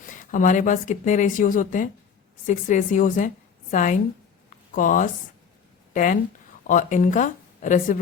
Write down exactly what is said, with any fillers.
हमारे पास कितने रेशियोज़ होते हैं, सिक्स रेशियोज़ हैं, साइन, कॉस, टेन और इनका रेसिप्रोकल